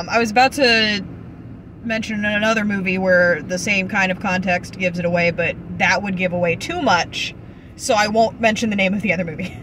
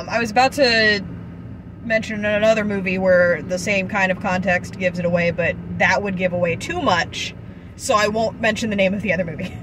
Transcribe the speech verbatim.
I was about to mention another movie where the same kind of context gives it away, but that would give away too much, so I won't mention the name of the other movie.